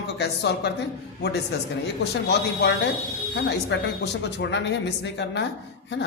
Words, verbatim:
को कैसे सॉल्व करते हैं वो डिस्कस करें। ये क्वेश्चन बहुत इंपॉर्टेंट है है ना, इस पैटर्न के क्वेश्चन को छोड़ना नहीं है, मिस नहीं करना है है ना।